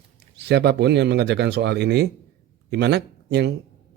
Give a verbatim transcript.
Siapapun yang mengerjakan soal ini, di mana yang